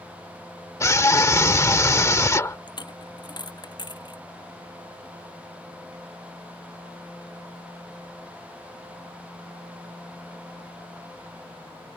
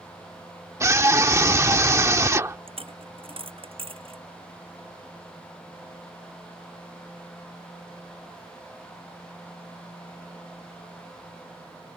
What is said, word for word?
(no speech)